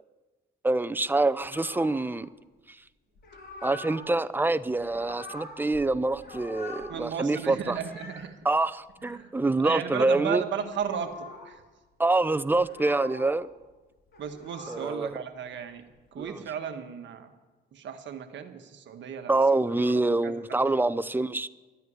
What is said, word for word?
أه، مش عارف، حاسسهم. عارف انت عادي، انا استفدت ايه لما رحت؟ ما من خليه مصر. في مصر احسن. اه. هي بالظبط بلد بلد فاهمني. بلد حر اكتر. اه بالظبط يعني فاهم. بس بص اقول لك اه. على حاجه، يعني الكويت فعلا مش احسن مكان، بس السعوديه لا، آه، السعوديه من وبي- الحاجات اللي وبيتعاملوا مع تخليك. المصريين مش